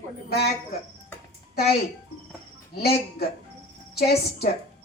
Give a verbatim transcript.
back, thigh, leg, chest,